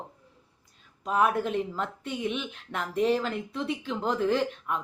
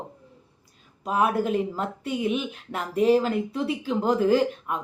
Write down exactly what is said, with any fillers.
பாடுகளின் மத்தியில் நாம் தேவனை துதிக்கும் போது